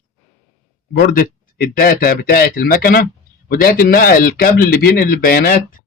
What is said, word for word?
بوردة الداتا بتاعة المكنة، وديت النقل الكابل اللي بينقل البيانات